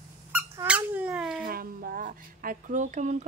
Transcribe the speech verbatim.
থাম্বা। আর ক্রো কেমন